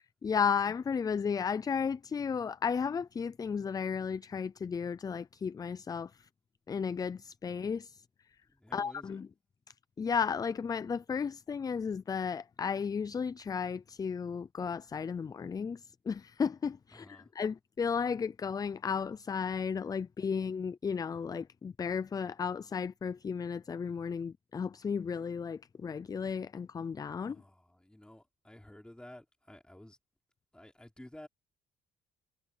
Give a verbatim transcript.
Yeah, I'm pretty busy. I try to, I have a few things that I really try to do to like keep myself in a good space. Yeah, what is it? Um, yeah, like my the first thing is is that I usually try to go outside in the mornings. Uh-huh. I feel like going outside, like being, you know, like barefoot outside for a few minutes every morning helps me really like regulate and calm down. Oh, you know, I heard of that. I, I was I, I do that